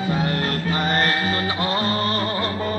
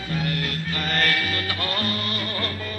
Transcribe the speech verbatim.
(no speech)